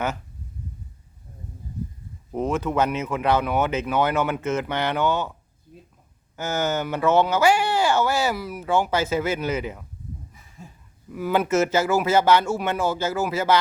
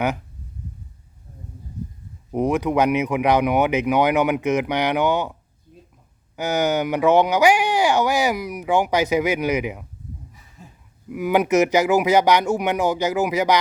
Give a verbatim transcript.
ฮะโอ้ทุกวันนี้คนเราเนาะเด็กน้อยเนาะมันเกิดมาเนาะเออมันร้องเอาแว่เอาแว่ร้องไปเซเว่นเลยเดี๋ยวมันเกิดจากโรงพยาบาลอุ้มมันออกจากโรงพยาบาล